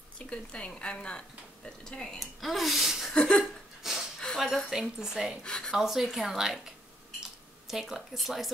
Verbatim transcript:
It's a good thing I'm not vegetarian. What a thing to say. Also, you can like take like a slice of